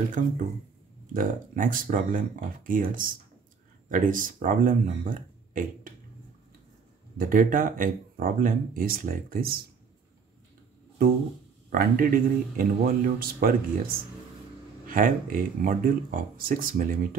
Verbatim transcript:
Welcome to the next problem of gears, that is problem number eight. The data a problem is like this. Two twenty degree involutes per gears have a module of six millimeters.